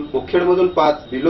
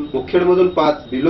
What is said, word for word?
मुखेडमधून पाच, बिलो